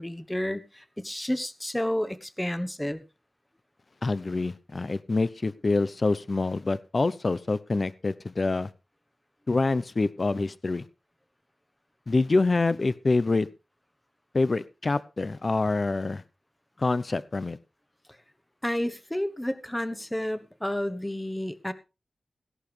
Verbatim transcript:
reader. It's just so expansive. Agree. Uh, it makes you feel so small, but also so connected to the grand sweep of history. Did you have a favorite favorite chapter or concept from it? I think the concept of the